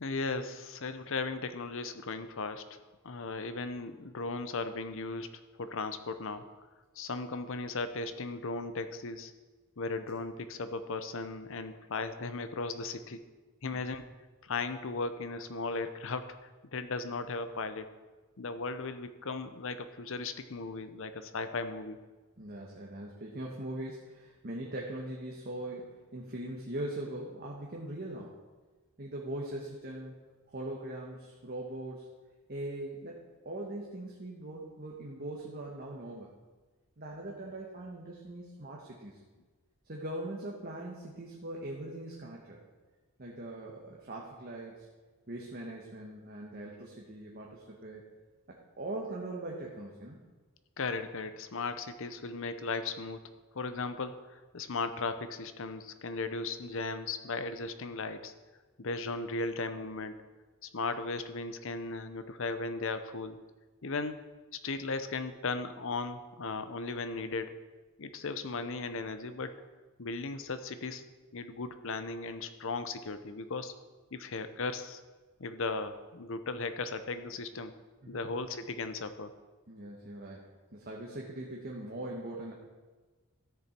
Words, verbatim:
Yes, self-driving technology is growing fast. Uh, even drones are being used for transport now. Some companies are testing drone taxis where a drone picks up a person and flies them across the city. Imagine flying to work in a small aircraft that does not have a pilot. The world will become like a futuristic movie, like a sci-fi movie. That's right. And speaking of movies, many technology we saw in films years ago are become real now. Like the voice assistant, holograms, robots, A I, like all these things we thought were impossible are now normal. The another trend I find interesting is smart cities. So governments are planning cities where everything is connected, like the uh, traffic lights, waste management, and the electricity, water supply, like all controlled by technology. You know? Correct, correct. Smart cities will make life smooth. For example, the smart traffic systems can reduce jams by adjusting lights based on real-time movement. Smart waste bins can uh, notify when they are full. Even street lights can turn on uh, only when needed. It saves money and energy, but building such cities need good planning and strong security because if hackers, if the brutal hackers attack the system, the whole city can suffer. Yes, you're right. The cybersecurity became more important